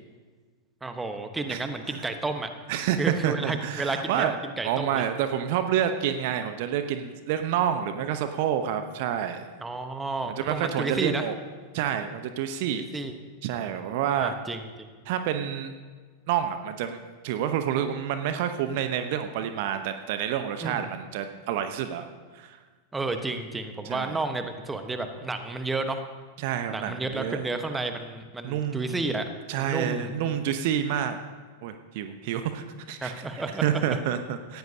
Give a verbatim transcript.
โอ้โหกินอย่างนั้นเหมือนกินไก่ต้มอ่ะคือคือเวลาเวลากินเนื้อกินไก่ต้มไม่แต่ผมชอบเลือกกินไงผมจะเลือกกินเลือกน่องหรือไม่ก็สะโพกครับใช่อ๋อจะไม่ค่อยจุยซี่นะใช่มันจะจุยซี่ใช่เพราะว่าจริงจริงถ้าเป็นน่องอ่ะมันจะถือว่าคุณรู้มันไม่ค่อยคุ้มในในเรื่องของปริมาณแต่แต่ในเรื่องของรสชาติมันจะอร่อยที่สุดอ่ะเออจริงจริงผมว่าน่องเนี่ยเป็นส่วนที่แบบหนังมันเยอะเนาะใช่หนังมันเยอะแล้วคือเนื้อข้างในมันมันนุ่มจุยซี่อ่ะใช่นุ่มจุยซี่มากโอ้ยหิวหิว